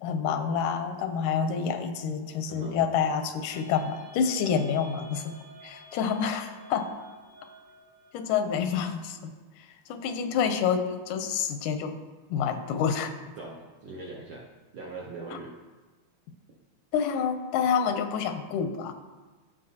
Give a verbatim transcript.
很忙啦，干嘛还要再养一只？就是要带它出去干嘛？就其实也没有忙什么，就他们就真的没忙什么。就毕竟退休就是时间就蛮多的。对啊，应该养一下，养了很疗愈。对啊，但是他们就不想顾吧。